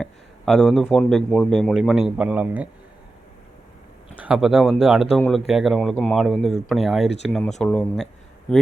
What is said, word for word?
அது வந்து PhonePe Google Pay மூலிமா நீங்கள் பண்ணலாமுங்க. அப்போ தான் வந்து அடுத்தவங்களுக்கு கேட்குறவங்களுக்கும் மாடு வந்து விற்பனை ஆயிடுச்சுன்னு நம்ம சொல்லுவோங்க.